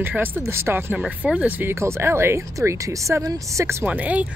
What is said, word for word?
Interested, the stock number for this vehicle is L A three two seven six one A.